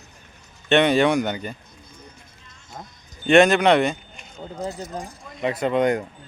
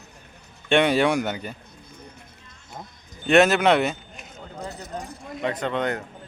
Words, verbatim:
ఏమి ఏముంది దానికి ఏం చెప్పినా అవి లక్ష పదహైదు